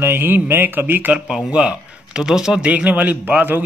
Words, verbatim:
नहीं मैं कभी कर पाऊंगा। तो दोस्तों देखने वाली बात होगी।